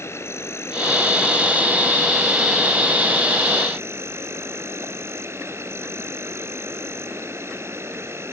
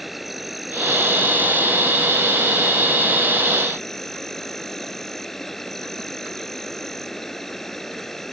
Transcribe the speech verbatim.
(no speech)